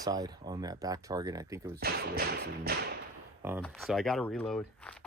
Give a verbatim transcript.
side on that back target. I think it was just the way I was seeing it. Um, so I got to reload.